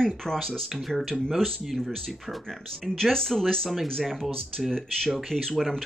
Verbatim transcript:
process compared to most university programs. And just to list some examples to showcase what I'm